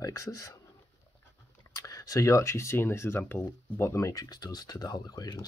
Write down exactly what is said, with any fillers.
x's. So you'll actually see in this example what the matrix does to the whole equation.